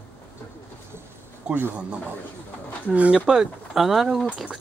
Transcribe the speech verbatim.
小路さんなんかうんやっぱりアナログ聞く